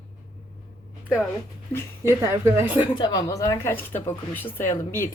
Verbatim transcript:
Devam et. Yeter bu kadar. Tamam, o zaman kaç kitap okumuşuz sayalım. bir,